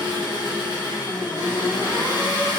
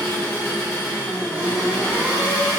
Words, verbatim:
(no speech)